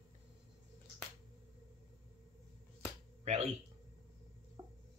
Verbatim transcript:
Really?